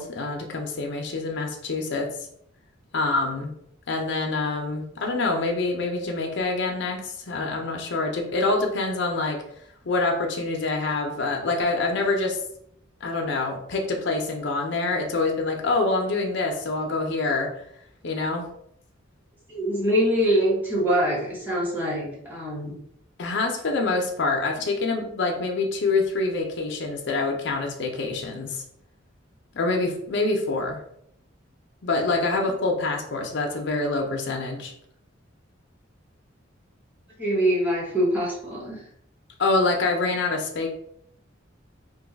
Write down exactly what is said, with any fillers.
uh, to come see me. She's in Massachusetts. Um, and then, um, I don't know, maybe, maybe Jamaica again next. Uh, I'm not sure. It all depends on like what opportunities I have. Uh, like I, I've never just, I don't know, picked a place and gone there. It's always been like, oh, well, I'm doing this, so I'll go here, you know? It's mainly linked to work, it sounds like. Um... It has for the most part. I've taken a, like maybe two or three vacations that I would count as vacations. Or maybe maybe four. But like I have a full passport, so that's a very low percentage. What do you mean by full passport? Oh, like I ran out of space.